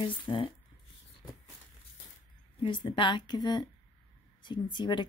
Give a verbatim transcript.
Here's the, here's the back of it. So you can see what it